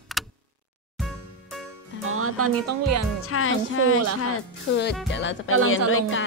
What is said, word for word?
อ๋อตอนนี้ต้องเรียนทั้งคู่แล้วค่ะคือเดี๋ยวเราจะไปเรียนด้วยกัน